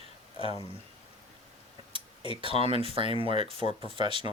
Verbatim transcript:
um, a common framework for professional